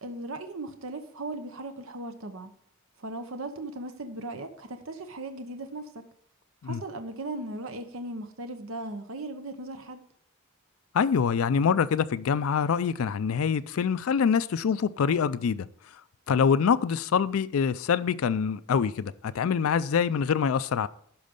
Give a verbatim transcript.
الرأي المختلف هو اللي بيحرك الحوار طبعا، فلو فضلت متمسك برأيك هتكتشف حاجات جديدة في نفسك. إمم. حصل قبل كده ان رأيك يعني المختلف ده غير وجهة نظر حد؟ أيوه، يعني مرّة كده في الجامعة رأيي كان عن نهاية فيلم خلّى الناس تشوفه بطريقة جديدة، فلو النقد الصلبي آآ السلبي كان قوي كده، أتعامل معاه إزاي من غير ما يأثّر ع